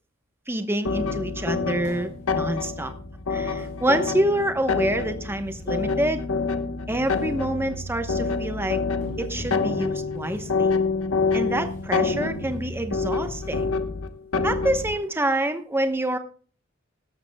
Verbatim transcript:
feeding into each other nonstop. Once you are aware that time is limited, every moment starts to feel like it should be used wisely. And that pressure can be exhausting. At the same time, when you're